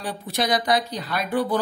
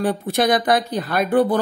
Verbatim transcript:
में पूछा जाता है कि हाइड्रोबोरॉन